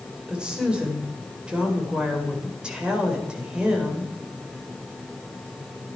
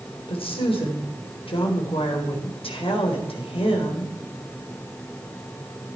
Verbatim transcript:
But Susan, John McGuire wouldn't tell it to him.